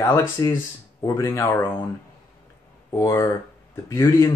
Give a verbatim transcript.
galaxies orbiting our own, or the beauty and